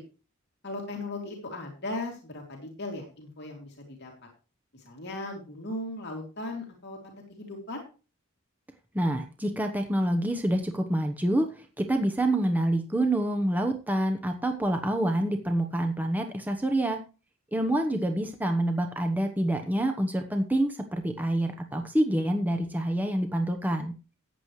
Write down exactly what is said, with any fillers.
Kalau teknologi itu ada, seberapa detail ya info yang bisa didapat? Misalnya gunung, lautan, atau tanda kehidupan? Nah, jika teknologi sudah cukup maju, kita bisa mengenali gunung, lautan, atau pola awan di permukaan planet ekstrasurya. Ilmuwan juga bisa menebak ada tidaknya unsur penting seperti air atau oksigen dari cahaya yang dipantulkan.